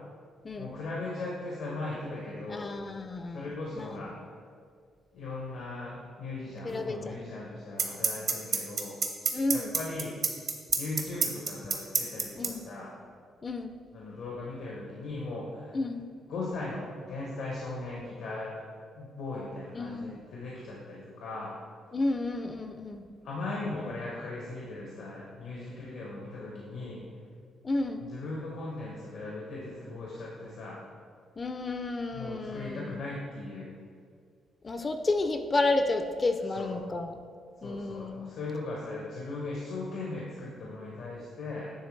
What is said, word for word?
うん、もう比べちゃってさ、前言ってたけど、それこそほら、いろんなミュージシャン、ミュージシャンとしては働いてるけど、うん、やっぱり YouTube とかさ、出たりとかさ、うん、あの動画見てるときにもう、うん、ごさいの天才少年ギターボーイみたいな感じで出てきちゃったりとか、うんうんうんうん、あまりにもこれがかかりすぎてるさ、ミュージックビデオを見たときに、うん、自分のコンテンツと比べて絶望しちゃってさ、うーん、もう作りたくないっていう、あ、そっちに引っ張られちゃうケースもあるのか。そうそうそう、そういうとこはさ、自分が一生懸命作ったものに対して